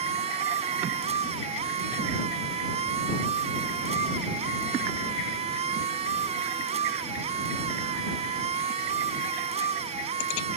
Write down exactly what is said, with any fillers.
(no speech)